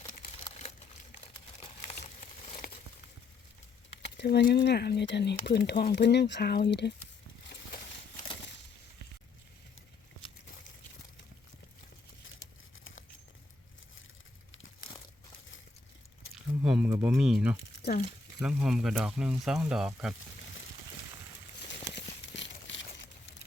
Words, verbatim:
แต่ว่ายังงามอยู่จ้ะนี่ผืนทองเพิ่นยังขาวอยู่เด้อลังหอมกับบ่มีเนาะจ้ะลังหอมกับดอกหนึ่งสองดอกครับ